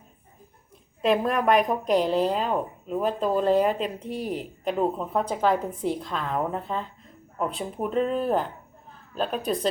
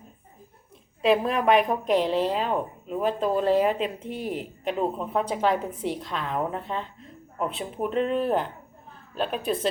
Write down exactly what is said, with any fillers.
แต่เมื่อใบเขาแก่แล้วหรือว่าโตแล้วเต็มที่กระดูกของเขาจะกลายเป็นสีขาวนะคะออกชมพูเรื่อยๆแล้วก็จุด